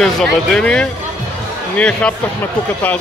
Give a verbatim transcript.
заведение. Ние хапнахме тук тази